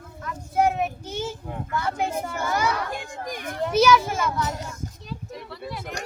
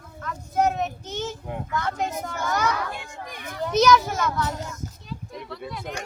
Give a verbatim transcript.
அப்சர்வேட்டி, பாம்பே சோளம், பியாசலா வாங்க.